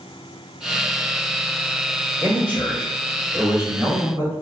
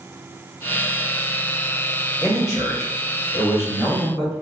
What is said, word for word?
In the church, there was no one but